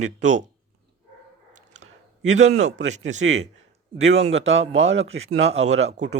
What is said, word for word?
ಇತ್ತು. ಇದನ್ನು ಪ್ರಶ್ನಿಸಿ ದಿವಂಗತ ಬಾಲಕೃಷ್ಣ ಅವರ ಕುಟುಂಬ